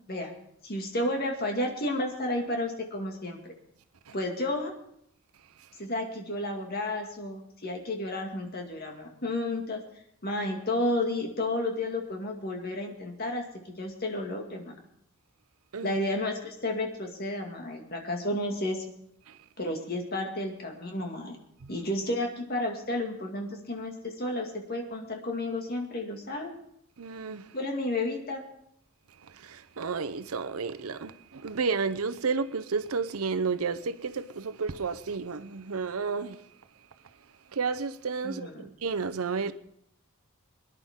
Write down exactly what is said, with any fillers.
Vea, si usted vuelve a fallar, ¿quién va a estar ahí para usted como siempre? Pues yo. Usted sabe que yo la abrazo, si hay que llorar juntas, lloramos juntas, ma, y todo, todos los días lo podemos volver a intentar hasta que ya usted lo logre, ma. La idea no es que usted retroceda, ma, el fracaso no es eso, pero sí es parte del camino, ma. Y yo estoy aquí para usted, lo importante es que no esté sola, usted puede contar conmigo siempre y lo sabe. Mm. Tú eres mi bebita. Ay, Isabela, vean, yo sé lo que usted está haciendo, ya sé que se puso persuasiva. Ay, ¿qué hace usted en sus rutinas? A ver.